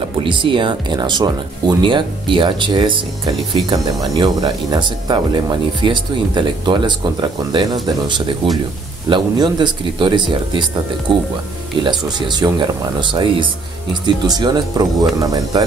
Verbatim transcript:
La policía en la zona. UNIAC y H S califican de maniobra inaceptable manifiestos intelectuales contra condenas del once de julio. La Unión de Escritores y Artistas de Cuba y la Asociación Hermanos Saiz, instituciones progubernamentales